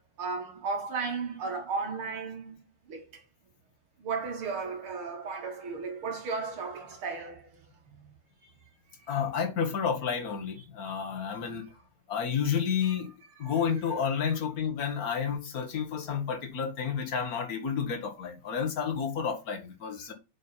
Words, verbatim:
um, offline or online? Like, what is your uh, point of view? Like, what's your shopping style? Uh, I prefer offline only. Uh, I mean, I usually go into online shopping when I am searching for some particular thing which I am not able to get offline, or else I'll go for offline because